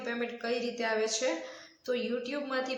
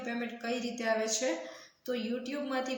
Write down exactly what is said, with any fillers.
payment કઈ રીતે આવે છે, તો યુટ્યુબમાંથી